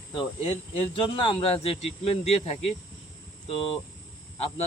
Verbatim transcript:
তো এর এর জন্য আমরা যে ট্রিটমেন্ট দিয়ে থাকি, তো আপনার